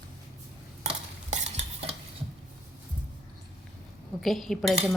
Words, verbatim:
okay, ఇప్పుడైతే